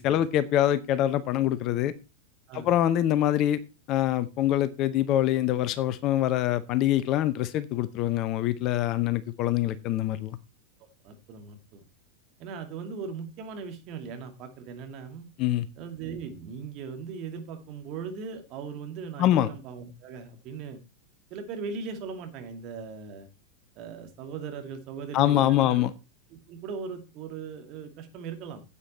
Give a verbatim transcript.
செலவுக்கு எப்பயாவது கேட்டாருன்னா பணம் குடுக்குறது. ஆ. அப்புறம் வந்து இந்த மாதிரி அ பொங்கலுக்கு, தீபாவளி இந்த வருஷம் வருஷம் வர பண்டிகைக்குலாம் ட்ரெஸ் எடுத்து குடுத்துருவேங்க. அவங்க வீட்ல அண்ணனுக்கு, குழந்தைங்களுக்கு இந்த மாரிலாம். அற்புதம், அற்புதம். ஏன்னா, அது வந்து ஒரு முக்கியமான விஷயம் இல்லையா? நான் பார்க்குறது என்னன்னா, ம். அதாவது நீங்க வந்து எதிர்பார்க்கும் பொழுது, அவரு வந்து நான் ஆமா. இருக்கிறேன்பா உனக்காக அப்படின்னு சில பேர் வெளியிலேயே சொல்ல மாட்டாங்க. இந்த அ சகோதரர்கள், சகோதரிகள் ஆமா, ஆமா, இல்லன்னா ஆமா. கூட ஒரு ஒரு அ கஷ்டம் இருக்கலாம்.